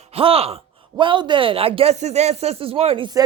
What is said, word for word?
Huh. Well then, I guess his ancestors weren't. He said